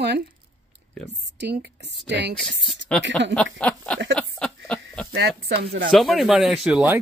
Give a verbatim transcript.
one. Yep. Stink, stank, skunk. That's, that sums it up. Somebody might actually like